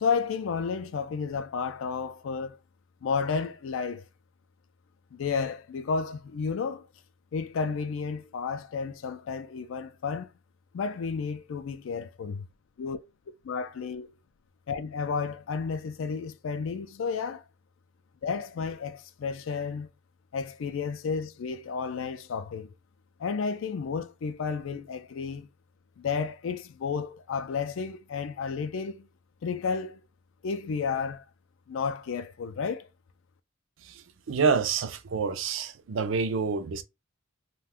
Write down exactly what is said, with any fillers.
So I think online shopping is a part of uh, modern life there because you know it convenient, fast, and sometimes even fun. But we need to be careful, use smartly, and avoid unnecessary spending. So yeah, that's my expression experiences with online shopping. And I think most people will agree that it's both a blessing and a little trickle if we are not careful, right? Yes, of course. The way you